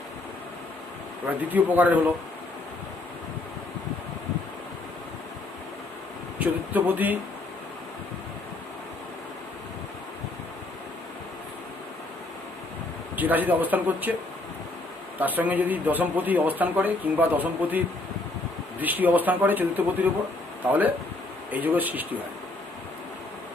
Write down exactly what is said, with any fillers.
এবার দ্বিতীয় প্রকারের হলো চতুর্থপদী যে রাশিতে অবস্থান করছে তার সঙ্গে যদি দশমপতি অবস্থান করে কিংবা দশমপতির দৃষ্টি অবস্থান করে চতুর্থপতির উপর, তাহলে এই যোগের সৃষ্টি হয়।